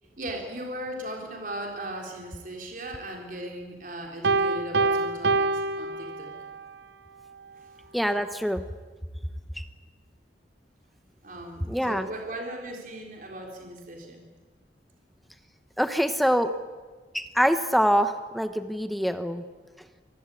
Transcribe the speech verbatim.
Yeah, you were talking about uh, synesthesia and getting uh, educated about some topics on TikTok. Yeah, that's true. Um, so, Yeah. what, what have you seen about synesthesia? Okay, so I saw like a video